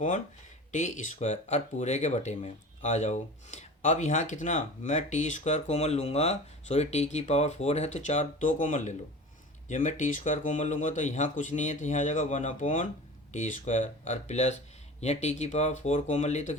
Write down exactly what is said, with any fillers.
Upon T square और पूरे के बटे में आ जाओ। अब यहाँ कितना, मैं टी स्क्वायर कॉमन लूँगा, सॉरी टी की पावर फोर है तो चार दो कॉमन ले लो। जब मैं टी स्क्वायर कॉमन लूँगा तो यहाँ कुछ नहीं है तो यहाँ आ जाएगा वन अपॉन टी स्क्वायर और प्लस यहाँ टी की पावर फोर कॉमन ली तो